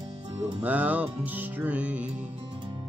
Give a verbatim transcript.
through a mountain stream.